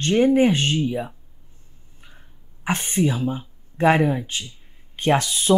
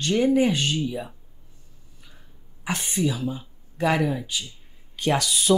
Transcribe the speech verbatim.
de energia afirma, garante que a sombra